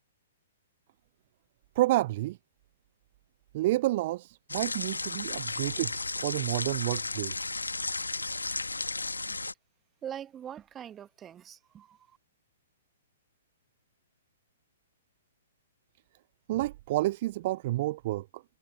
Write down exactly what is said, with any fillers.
Probably, labor laws might need to be updated for the modern workplace. Like what kind of things? Like policies about remote work